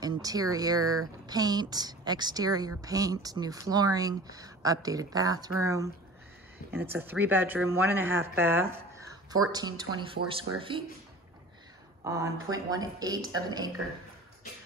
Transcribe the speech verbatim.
interior paint, exterior paint, new flooring, updated bathroom. And it's a three bedroom, one and a half bath, fourteen twenty-four square feet on zero point one eight of an acre.